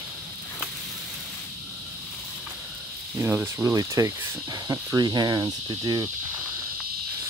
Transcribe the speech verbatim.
You know, this really takes three hands to do.